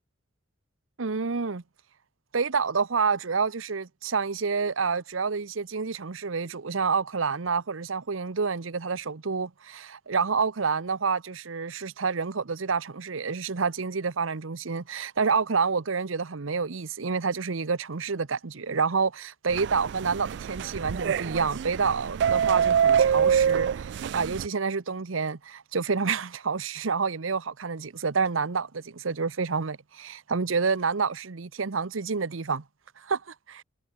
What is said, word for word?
嗯，北岛的话，主要就是像一些呃主要的一些经济城市为主，像奥克兰呐、或者像惠灵顿这个它的首都。然后奥克兰的话，就是是它人口的最大城市，也是是它经济的发展中心。但是奥克兰我个人觉得很没有意思，因为它就是一个城市的感觉。然后北岛和南岛的天气完全不一样，北岛的话就很潮湿啊，尤其现在是冬天，就非常非常潮湿，然后也没有好看的景色。但是南岛的景色就是非常美，他们觉得南岛是离天堂最近的地方。